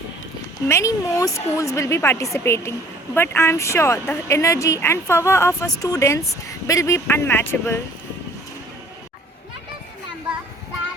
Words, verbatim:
Many more schools will be participating, but I am sure the energy and power of our students will be unmatchable.